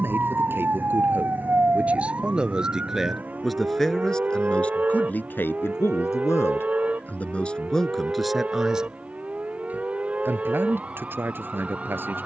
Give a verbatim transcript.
made for the Cape of Good Hope, which his followers declared was the fairest and most goodly cape in all the world, and the most welcome to set eyes on, and planned to try to find a passage